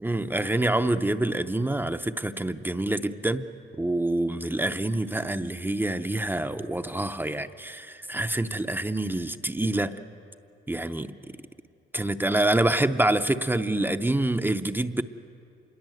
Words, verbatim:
امم اغاني عمرو دياب القديمه على فكره كانت جميله جدا، ومن الاغاني بقى اللي هي ليها وضعها يعني. عارف انت الاغاني التقيله يعني. كانت انا انا بحب على فكره القديم الجديد